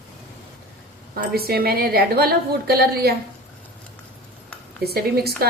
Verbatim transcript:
अब इसमें मैंने रेड वाला फूड कलर लिया, इसे भी मिक्स कर